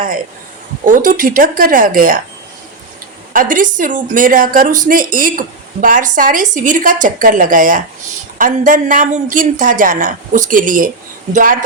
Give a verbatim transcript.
है। वो तो ठिठक कर रह गया। अदृश्य रूप में रहकर उसने एक बार सारे शिविर का चक्कर लगाया। अंदर नामुमकिन था जाना उसके लिए। द्वार